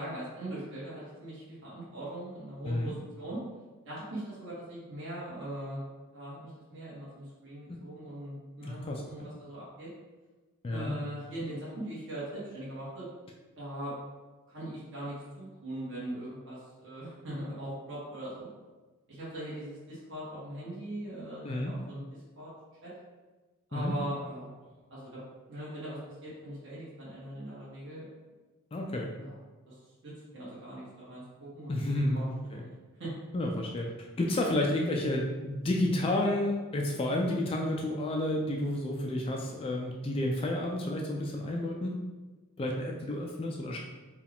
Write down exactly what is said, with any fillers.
sagen, als Angestellter hatte ich ziemlich viel Verantwortung und 'ne hohe Mhm. Position. Da hat mich das sogar tatsächlich mehr äh, da hat mich das mehr immer zum Screen Hm. gezogen und, Ach ne, zu krass, gucken, okay. was da so abgeht. Ja. Äh, hier in den Sachen, die ich hier als Selbstständiger mache, da kann ich gar nix zutun, wenn irgendwas, äh, aufploppt oder so. Ich habe zwar hier dieses Discord auf'm Handy, äh, also wir haben ja Mhm. auch so 'n Discord-Chat, Mhm. aber ja, also da ne, wenn da was passiert, kann ich da eh nix dran ändern in aller Regel. Okay. Ja, das nützt mir also gar nix, da reinzugucken und deswegen mache ich das auch nicht. Ja, verstehe. Gibt's da vielleicht irgendwelche digitalen jetzt vor allem digitale Rituale, die du so für dich hast, ähm, die den Feierabend vielleicht so 'n bisschen einläuten? Vielleicht 'ne App, die du öffnest oder sch